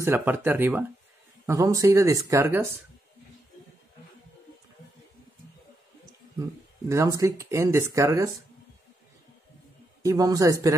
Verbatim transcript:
de la parte de arriba, nos vamos a ir a descargas, le damos clic en descargas y vamos a esperar